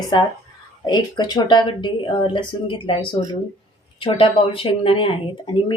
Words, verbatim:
सात एक छोटा गड्डी लसूण घेतला आहे सोलून, छोटा बाउल शेंगदाणे आहेत आणि